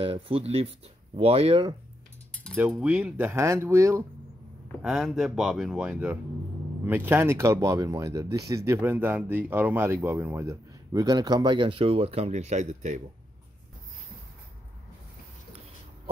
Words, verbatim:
uh, foot lift wire, the wheel, the hand wheel, and the bobbin winder, mechanical bobbin winder. This is different than the automatic bobbin winder. We're going to come back and show you what comes inside the table.